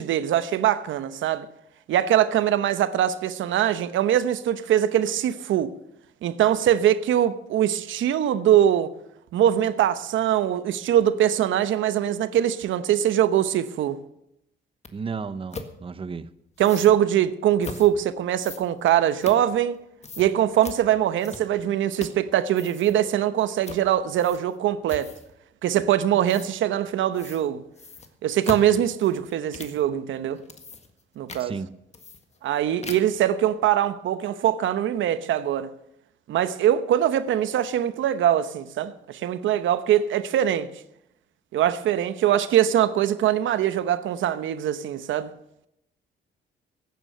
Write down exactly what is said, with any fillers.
deles, eu achei bacana, sabe? E aquela câmera mais atrás do personagem é o mesmo estúdio que fez aquele Sifu. Então você vê que o, o estilo do movimentação, o estilo do personagem é mais ou menos naquele estilo. Não sei se você jogou o Sifu. Não, não, não joguei. Que é um jogo de Kung Fu, que você começa com um cara jovem, e aí conforme você vai morrendo, você vai diminuindo sua expectativa de vida, aí você não consegue gerar, zerar o jogo completo. Porque você pode morrer antes de chegar no final do jogo. Eu sei que é o mesmo estúdio que fez esse jogo, entendeu? No caso. Sim. Aí e eles disseram que iam parar um pouco e iam focar no rematch agora. Mas eu, quando eu vi a premissa, eu achei muito legal, assim, sabe? Achei muito legal porque é diferente. Eu acho diferente, eu acho que ia ser uma coisa que eu animaria jogar com os amigos, assim, sabe?